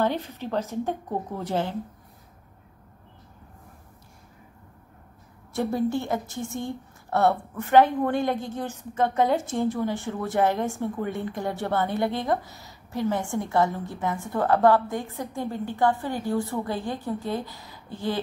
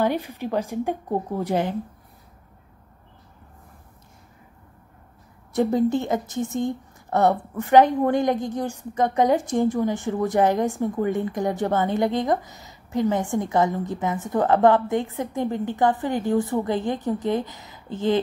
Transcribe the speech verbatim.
हमारी fifty percent तक cook हो जाए। जब भिंडी अच्छी सी फ्राई होने लगेगी और इसका कलर चेंज होना शुरू हो जाएगा, इसमें गोल्डन कलर जब आने लगेगा, फिर मैं इसे निकाल लूँगी पैन से। तो अब आप देख सकते हैं भिंडी काफ़ी रिड्यूस हो गई है, क्योंकि ये